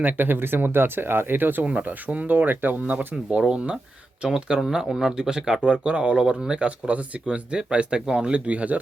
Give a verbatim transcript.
একটা ফেব্রিক্সের মধ্যে আছে। আর এটা হচ্ছে ওন্নাটা, সুন্দর একটা ওন্না পাচ্ছেন, বড় ওন্না, চমৎকার ওন্না। ওন্নার দুই পাশে কাটওয়ার্ক করা, অল ওভার ওন্নায় কাজ করা আছে সিকোয়েন্স দিয়ে। প্রাইস থাকবে অনলি দুই হাজার